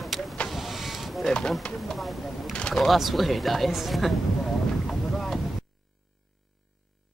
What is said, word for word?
Bit of one. God, that's weird, that is.